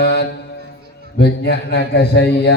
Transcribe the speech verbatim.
banyak nakasaya